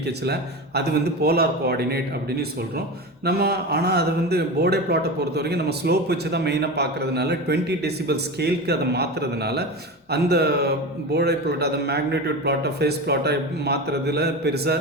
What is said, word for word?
ஹெச்ல அது வந்து polar coordinate அப்படின்னு சொல்கிறோம் நம்ம. ஆனால் அது வந்து போர்டே பிளாட்டை பொறுத்த வரைக்கும் நம்ம ஸ்லோப் வச்சு தான் மெயினாக பார்க்குறதுனால டுவெண்ட்டி டெசிபல் ஸ்கேலுக்கு அதை மாற்றுறதுனால அந்த போர்டே பிளாட் அதை மேக்னிடியூட் பிளாட்டை ஃபேஸ் பிளாட்டை மாற்றுறதுல பெருசாக